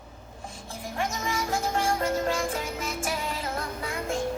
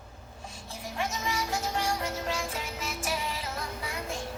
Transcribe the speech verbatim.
You've been running around, running around, running around, throwing that dirt all on my name.